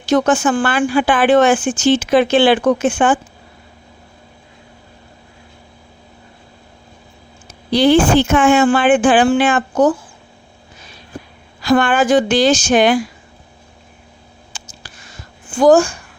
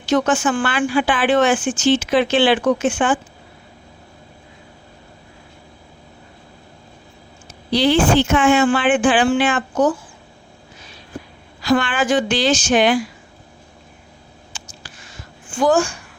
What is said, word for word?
लड़कियों का सम्मान हटा रहे हो ऐसे चीट करके लड़कों के साथ। यही सीखा है हमारे धर्म ने आपको। हमारा जो देश है वो